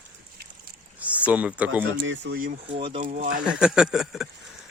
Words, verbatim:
Соми в такому... Пацани своїм ходом валять.